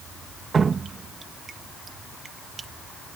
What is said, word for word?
(no speech)